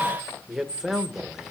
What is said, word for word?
We had found the land.